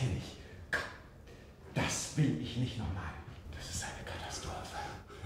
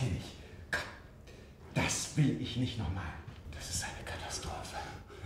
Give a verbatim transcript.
kenne ich. Das will ich nicht nochmal. Das ist eine Katastrophe.